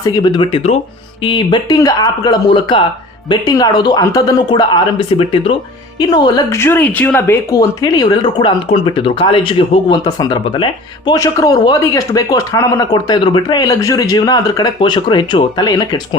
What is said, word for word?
ಸಿಗಿ ಬಿದ್ದುಬಿಟ್ಟಿದ್ರು. ಈ ಬೆಟ್ಟಿಂಗ್ ಆ್ಯಪ್ಗಳ ಮೂಲಕ ಬೆಟ್ಟಿಂಗ್ ಆಡೋದು ಅಂಥದ್ದನ್ನು ಕೂಡ ಆರಂಭಿಸಿ ಬಿಟ್ಟಿದ್ರು. ಇನ್ನು ಲಕ್ಸುರಿ ಜೀವನ ಬೇಕು ಅಂಥೇಳಿ ಇವರೆಲ್ಲರೂ ಕೂಡ ಅಂದ್ಕೊಂಡು ಬಿಟ್ಟಿದ್ರು. ಕಾಲೇಜಿಗೆ ಹೋಗುವಂಥ ಸಂದರ್ಭದಲ್ಲೇ ಪೋಷಕರು ಅವ್ರ ಓದಿಗೆ ಎಷ್ಟು ಬೇಕೋ ಅಷ್ಟು ಹಣವನ್ನು ಕೊಡ್ತಾ ಇದ್ರು ಬಿಟ್ಟರೆ ಈ ಲಕ್ಸುರಿ ಜೀವನ ಅದ್ರ ಕಡೆ ಪೋಷಕರು ಹೆಚ್ಚು ತಲೆಯನ್ನು ಕೆಡಿಸ್ಕೊಂಡು